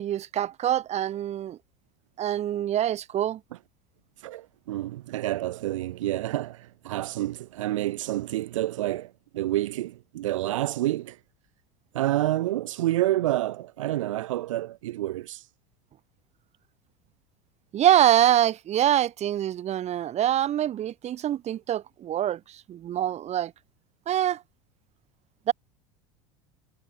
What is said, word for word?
use CapCut and and yeah, it's cool. Mm, I got that feeling. Yeah, I have some. I made some TikTok like the week, the last week, and it was weird, but I don't know. I hope that it works. Yeah, yeah, I think it's gonna. Yeah, maybe I think some TikTok works more like. Eh,